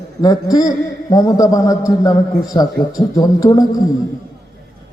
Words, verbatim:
নেত্রী মমতা ব্যানার্জির নামে কুৎসা করছে, যন্ত্রণা কি?